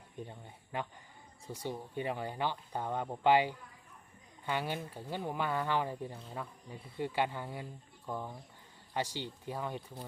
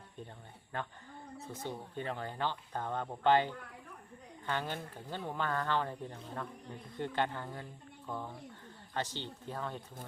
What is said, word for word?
พี่น้องเลยเนาะสู้ๆพี่น้องเลยเนาะแต่ว่าบ่ไปหาเงินกับเงินบ่มาหาเฮาเลยพี่น้องเนาะนี่ก็คือการหาเงินของอาชีพที่เฮาเฮ็ดทุกมื้อ